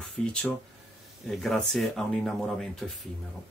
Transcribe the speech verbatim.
ufficio eh, grazie a un innamoramento effimero.